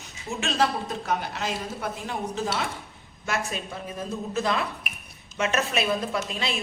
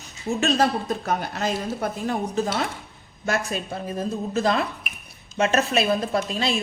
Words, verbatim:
வுட்டில் தான் கொடுத்துருக்காங்க. ஆனால் இது வந்து பார்த்திங்கன்னா வுட்டு தான். பேக் சைடு பாருங்கள், இது வந்து வுட்டு தான். பட்டர்ஃப்ளை வந்து பார்த்திங்கன்னா